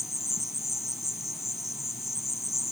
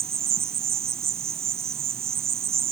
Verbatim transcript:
(no speech)